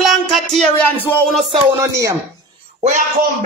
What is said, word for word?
Blancatarians who are no so no name. Where I come